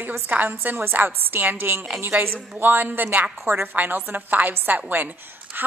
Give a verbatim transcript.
Wisconsin was outstanding, Thank and you guys you. won the N A C quarterfinals in a five-set win.